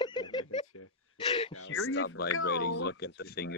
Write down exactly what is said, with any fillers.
Stop vibrating. Look at the finger.